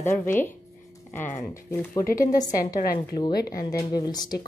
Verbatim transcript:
other way, and we'll put it in the center and glue it, and then we will stick